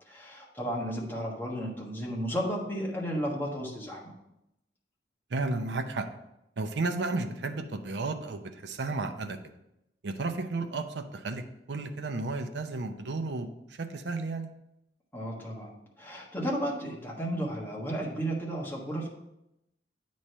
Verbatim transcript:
طبعًا لازم تعرف برضه إن التنظيم المُسبّق بيقلل اللخبطة وسط الزحمة. فعلًا معاك حق. لو في ناس بقى مش بتحب التطبيقات أو بتحسها معقدة كده، يا ترى في حلول أبسط تخلّي الكل كده إن هو يلتزم بدوره بشكل سهل يعني؟ آه طبعًا. تقدروا بقى ت تعتمدوا على ورقة كبيرة كده أو سبورة